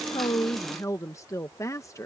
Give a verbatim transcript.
toes and held them still faster.